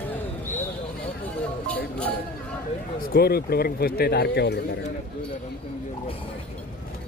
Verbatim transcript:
Score ఇప్పటి వరకు first అయితే ఆర్కే వాళ్ళు ఉంటారండి.